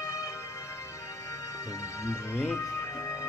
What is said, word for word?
Wait.